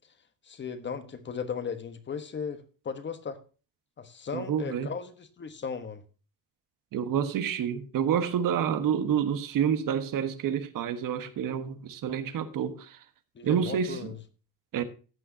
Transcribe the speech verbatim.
Se dá um, se puder dar uma olhadinha depois, você pode gostar. Eu Ação, vou é ver. Caos e Destruição o nome. Eu vou assistir. Eu gosto da, do, do- dos filmes, das séries que ele faz. Eu acho que ele é um excelente ator. Ele Eu é não bom sei ator se. mesmo.